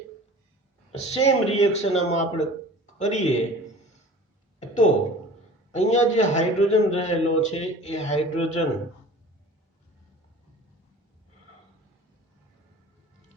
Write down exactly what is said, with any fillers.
same reaction આમાં આપણે કરીએ તો અહીંયા જે હાઇડ્રોજન રહેલો છે એ હાઇડ્રોજન